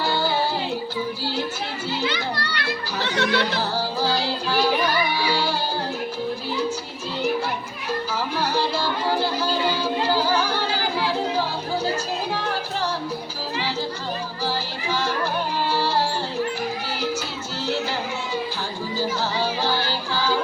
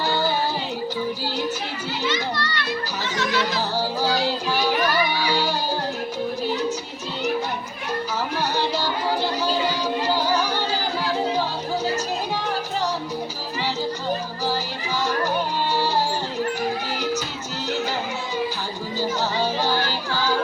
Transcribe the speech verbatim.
করেছি জীবন আগুন হাওয়ায় হাওয়ায় করেছি জীবন আমার আপন হারা প্রাণ আমার বাঁধন ছেঁড়া প্রাণ তোমার হাওয়ায় হাওয়ায় করেছি জীবন আগুন হাওয়ায় হাওয়ায়